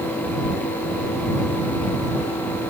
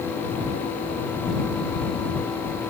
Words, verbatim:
(no speech)